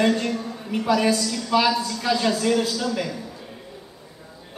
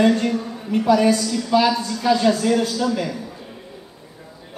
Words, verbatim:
Me parece que Patos e Cajazeiras também.